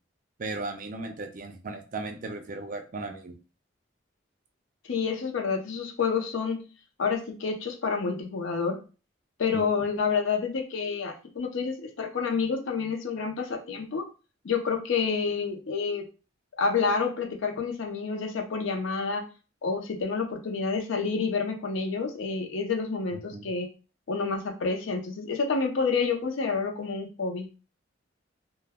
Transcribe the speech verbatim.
pero a mí no me entretiene. Honestamente, prefiero jugar con amigos. Sí, eso es verdad, esos juegos son ahora sí que hechos para multijugador, pero la verdad es de que, así como tú dices, estar con amigos también es un gran pasatiempo. Yo creo que eh, hablar o platicar con mis amigos, ya sea por llamada o si tengo la oportunidad de salir y verme con ellos, eh, es de los momentos Ujú. que uno más aprecia. Entonces, ese también podría yo considerarlo como un hobby.